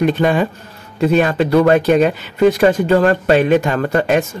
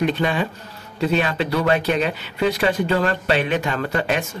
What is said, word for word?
लिखना है क्योंकि यहाँ पे दो बार किया गया। फिर उसके बाद से जो हमारा पहले था मतलब एस